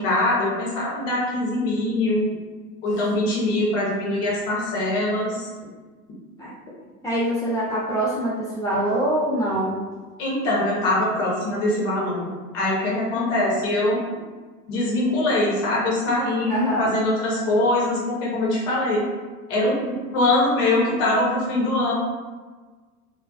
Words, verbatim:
entrada, eu pensava em dar quinze mil, ou então vinte mil para diminuir as parcelas. Aí você já está próxima desse valor ou não? Então, eu estava próxima desse valor. Aí o que, é que acontece? Eu desvinculei, sabe? Eu saí uhum. fazendo outras coisas, porque, como eu te falei, era um plano meu que estava para o fim do ano.